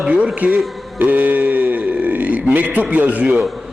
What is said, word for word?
Diyor ki e, mektup yazıyor.